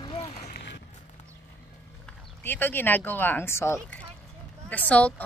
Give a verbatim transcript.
Dito ginagawa ang salt. The salt